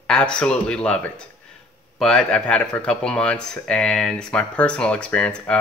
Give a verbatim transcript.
Absolutely love it. But I've had it for a couple months and it's my personal experience.